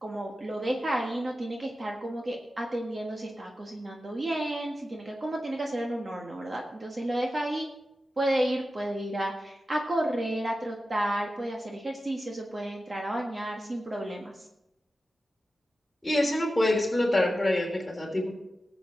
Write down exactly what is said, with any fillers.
como lo deja ahí, no tiene que estar como que atendiendo si está cocinando bien, si tiene que, como tiene que hacer en un horno, ¿verdad? Entonces lo deja ahí, puede ir, puede ir a, a correr, a trotar, puede hacer ejercicio, se puede entrar a bañar sin problemas. Y eso no puede explotar por ahí en mi casa, tipo.